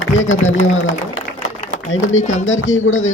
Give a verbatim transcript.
అనేక ధన్యవాదాలు. అండ్ మీకు అందరికీ కూడా